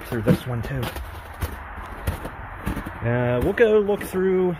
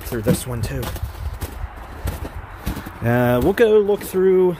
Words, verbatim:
through this one too. Uh, we'll go look through